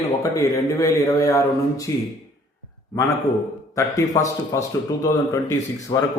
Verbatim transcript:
ఒకటి రెండు వేల ఇరవై ఆరు నుంచి మనకు thirty first first two thousand twenty six వరకు